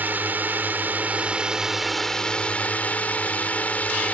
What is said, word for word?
(no speech)